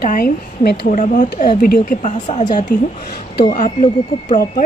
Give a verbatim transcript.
time मैं थोड़ा बहुत वीडियो के पास आ जाती हूँ तो आप लोगों को प्रॉपर